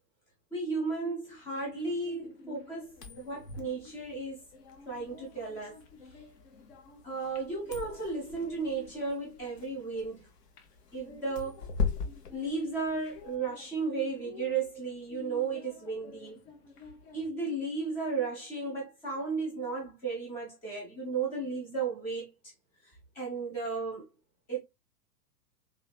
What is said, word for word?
We humans hardly focus what nature is trying to tell us. Uh, you can also listen to nature with every wind. If the leaves are rushing very vigorously, you know it is windy. If the leaves are rushing but sound is not very much there, you know the leaves are wet and um, it